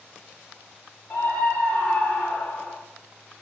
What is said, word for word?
(no speech)